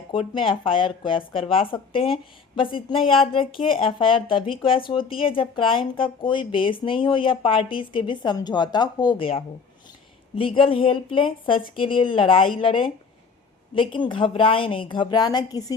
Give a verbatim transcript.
Court में F I R quash करवा सकते हैं। बस इतना याद रखिए, एफ आई आर तभी क्वैश होती है जब क्राइम का कोई बेस नहीं हो या पार्टीज़ के बीच समझौता हो गया हो। लीगल हेल्प लें, सच के लिए लड़ाई लड़ें, लेकिन घबराएं नहीं। घबराना किसी